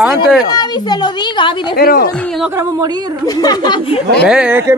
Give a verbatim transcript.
Antes... Gaby se lo diga, Gaby, decírselo, niño, no queremos morir. Es que